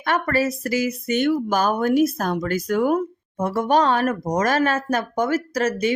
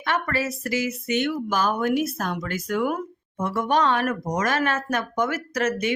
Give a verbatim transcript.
આપણે શ્રી શિવ બાવની સાંભળીશું। ભગવાન ભોળાનાથના પવિત્ર દિવ્ય